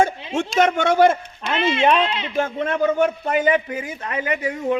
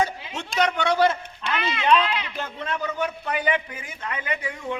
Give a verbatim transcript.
उत्तर बरोबर आणि या गुणाबरोबर पहिल्या फेरीत आयल्या देवी